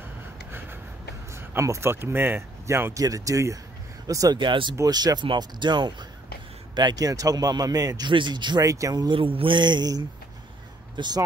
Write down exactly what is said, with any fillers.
I'm a fucking man. Y'all don't get it, do you? What's up, guys? It's your boy Chef from Off the Dome. Back in talking about my man Drizzy Drake and Lil Wayne. The song